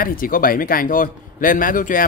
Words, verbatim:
thì chỉ có bảy mươi cành thôi. Lên mã giúp cho em